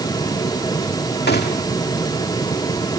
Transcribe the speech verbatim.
(no speech)